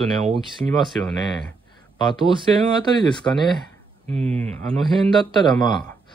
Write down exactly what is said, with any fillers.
とね、大きすぎますよね。馬頭線あたりですかね。うん、あの辺だったらまあ、